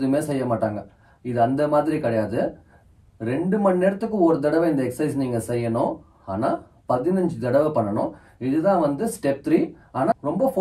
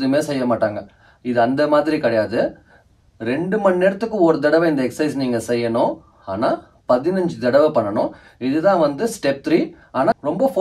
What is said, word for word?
எதுவுமே செய்ய மாட்டாங்க. இது அந்த மாதிரி கிடையாது. ரெண்டு மணி நேரத்துக்கு ஒரு தடவை இந்த எக்ஸசைஸ் நீங்க செய்யணும். ஆனா பதினஞ்சு தடவை பண்ணணும். இதுதான் வந்து ஸ்டெப் த்ரீ. ஆனா ரொம்ப